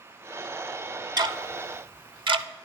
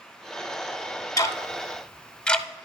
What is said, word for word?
(no speech)